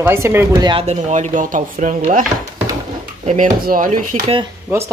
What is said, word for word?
Vai ser mergulhada no óleo igual tá o frango lá. É menos óleo e fica gostoso.